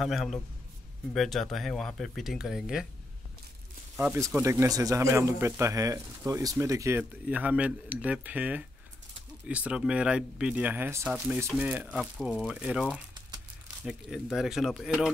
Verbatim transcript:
हमें हम लोग बैठ जाता है, वहाँ पे फिटिंग करेंगे। आप इसको देखने से जहाँ में हम लोग बैठता है तो इसमें देखिए यहाँ में लेफ्ट है, इस तरफ में राइट भी दिया है, साथ में इसमें आपको एरो, एक डायरेक्शन ऑफ एरो